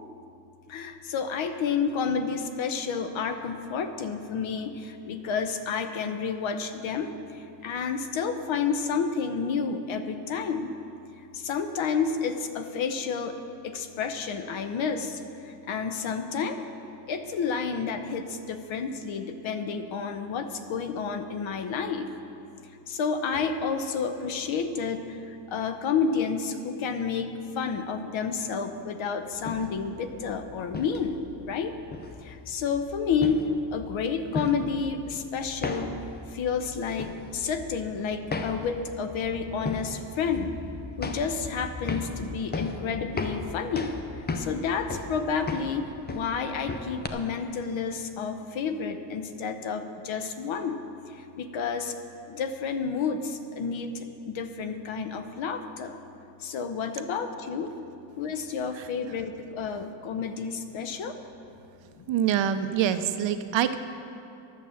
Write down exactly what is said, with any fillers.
So I think comedy special are comforting for me because I can rewatch them and still find something new every time. Sometimes it's a facial expression I missed, and sometimes it's a line that hits differently depending on what's going on in my life. So I also appreciated uh, comedians who can make fun of themselves without sounding bitter or mean, right? So for me, a great comedy special feels like sitting like uh, with a very honest friend who just happens to be incredibly funny. So that's probably why I keep a mental list of favorite instead of just one because different moods need different kind of laughter. So what about you? Who is your favorite uh, comedy special? Um, yes, like I